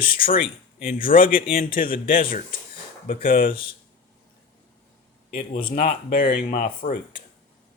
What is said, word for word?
this tree and drug it into the desert because it was not bearing my fruit.